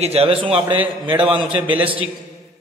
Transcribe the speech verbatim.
હવે શું આપણે મેળવવાનું છે બેલેસ્ટિક